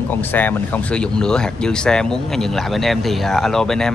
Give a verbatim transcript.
con xe mình không sử dụng nữa, hoặc dư xe muốn nhận lại bên em thì uh, alo bên em.